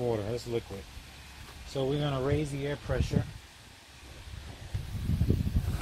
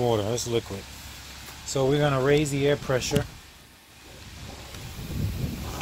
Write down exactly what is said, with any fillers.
water. It's liquid. So we're going to raise the air pressure.